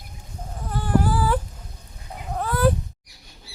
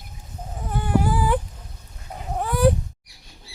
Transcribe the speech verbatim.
(no speech)